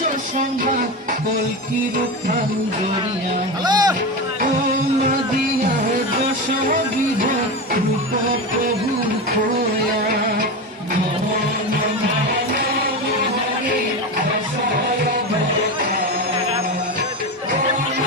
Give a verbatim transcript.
সংবাদ কলকির খান জড়িয়া ও নদিয়া দশ বিধ রূপ প্রভু খোয়া